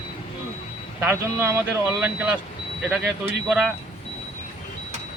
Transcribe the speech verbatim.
তার জন্য আমাদের অনলাইন ক্লাস এটাকে তৈরি করা